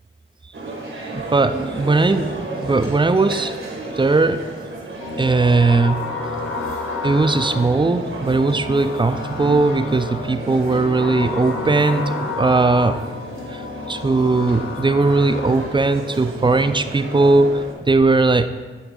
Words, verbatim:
But when I but when I was there, uh, it was small, but it was really comfortable because the people were really open. Uh, to They were really open to foreign people. They were like